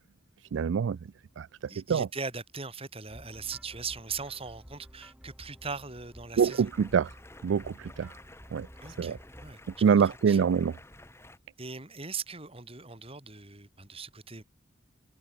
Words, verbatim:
Finalement, heu, il avait pas tout à fait Il il tort. était adapté en fait à la à la situation et ça on s'en rend compte que plus tard, heu, dans la Beaucoup saison? plus tard, beaucoup plus tard. Ouais, c'est OK, vrai. ouais, Donc il je m'a comprends. marqué énormément. Et mmh et est-ce qu'en de en dehors de, ben, de ce côté